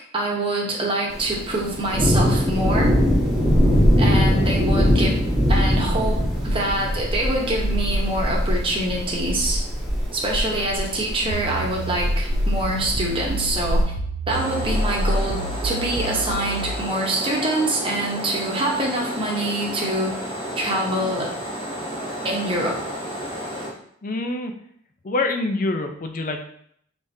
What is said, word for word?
I would like to prove myself more, and they would give and hope that they would give me more opportunities. Especially as a teacher, I would like more students. So that would be my goal, to be assigned more students and to have enough money to travel in Europe. Mm, where in Europe would you like